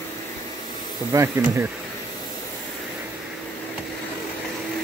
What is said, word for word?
the vacuum in here.